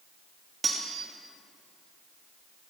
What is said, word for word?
(no speech)